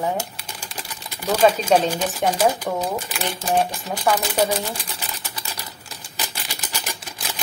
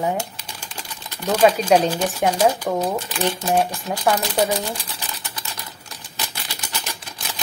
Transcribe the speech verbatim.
दो पैकेट डालेंगे इसके अंदर, तो एक मैं इसमें शामिल कर रही हूँ।